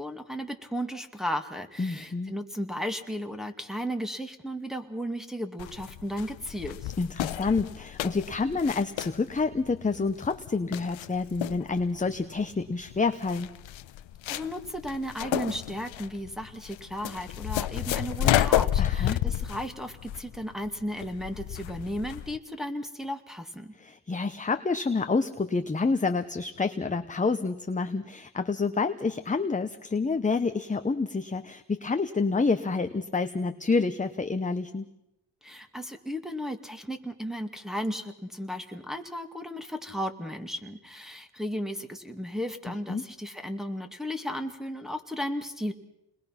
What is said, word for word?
und auch eine betonte Sprache. Sie Mhm. nutzen Beispiele oder kleine Geschichten und wiederholen wichtige Botschaften dann gezielt. Interessant. Und wie kann man als zurückhaltende Person trotzdem gehört werden, wenn einem solche Techniken schwerfallen? Also nutze deine eigenen Stärken wie sachliche Klarheit oder eben eine ruhige Art. Aha. Es reicht oft gezielt dann einzelne Elemente zu übernehmen, die zu deinem Stil auch passen. Ja, ich habe ja schon mal ausprobiert, langsamer zu sprechen oder Pausen zu machen. Aber sobald ich anders klinge, werde ich ja unsicher. Wie kann ich denn neue Verhaltensweisen natürlicher verinnerlichen? Also übe neue Techniken immer in kleinen Schritten, zum Beispiel im Alltag oder mit vertrauten Menschen. Regelmäßiges Üben hilft dann, dass sich Mhm. die Veränderungen natürlicher anfühlen und auch zu deinem Stil